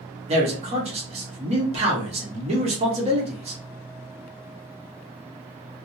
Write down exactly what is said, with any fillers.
There is a consciousness of new powers and new responsibilities.